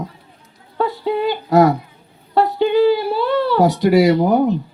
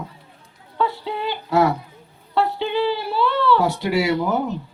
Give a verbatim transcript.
first day ఏమో first day ఏమో